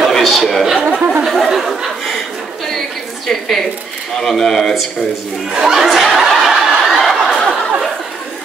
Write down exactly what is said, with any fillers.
Holy shit. How do you keep a straight face? I don't know, it's crazy.